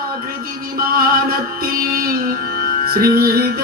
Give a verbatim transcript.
விமானத்தில் ஸ்ரீ